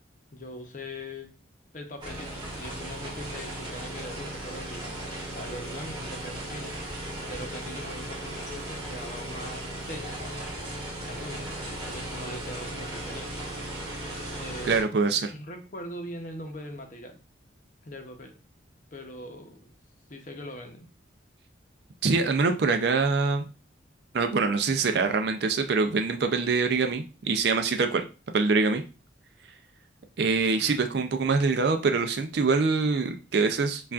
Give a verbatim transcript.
Yo usé el papelito que tenía como documento, que era mi documento de mi valor blanco, de mi castillo, pero casi yo no me quedaba una tesis, entonces no le quedaba una referencia. Eh, Claro, puede ser. No recuerdo bien el nombre del material, del papel, pero sí sé que lo venden. Sí, al menos por acá. No, bueno, no sé si será realmente ese, pero venden papel de origami y se llama así tal cual, papel de origami. Eh, y sí, pues como un poco más delgado, pero lo siento igual que a veces